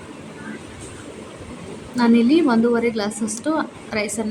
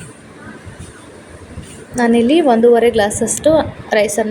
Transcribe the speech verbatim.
ನಾನಿಲ್ಲಿ ಒಂದೂವರೆ ಗ್ಲಾಸಷ್ಟು ರೈಸನ್ನು